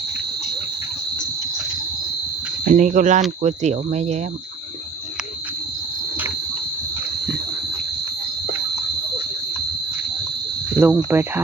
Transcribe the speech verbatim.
อันนี้ก็ร้านก๋วยเตี๋ยวแม่แย้มลงไปทาน